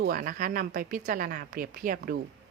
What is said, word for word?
ตัวนะคะนำไปพิจารณาเปรียบเทียบดู